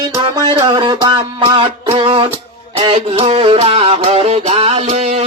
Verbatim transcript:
ঘুমের বাম মাঠ এক জোড়া হর গালে